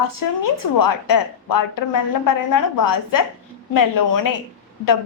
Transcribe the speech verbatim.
Washer means water. Water melon പറയുന്നതാണ് വാസർ മെലോണെ.